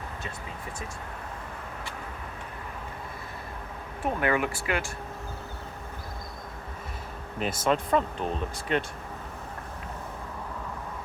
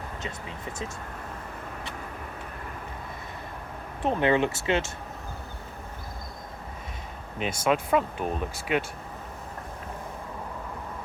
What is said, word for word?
just being fitted. Door mirror looks good. Near side front door looks good.